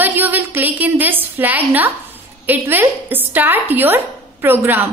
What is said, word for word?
you will click in this flag now, it will start your program.